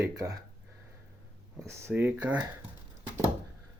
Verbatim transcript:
Осика. Осика.